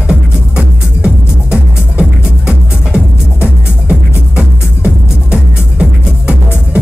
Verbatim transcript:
(no speech)